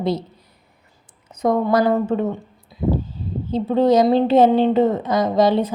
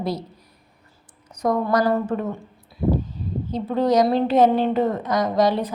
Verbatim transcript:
B. So మనం ఇప్పుడు ఇప్పుడు ఎమ్ ఇంటూ ఎన్ ఇంటూ వాల్యూస్